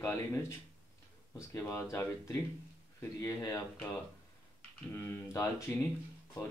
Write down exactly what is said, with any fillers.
काली मिर्च, उसके बाद जावित्री, फिर ये है आपका दालचीनी,